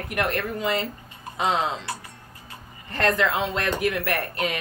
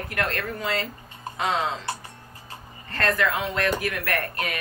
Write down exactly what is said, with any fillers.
You know, everyone um, has their own way of giving back, and